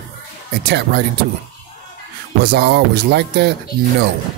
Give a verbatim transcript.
and tap right into it. Was I always like that? No.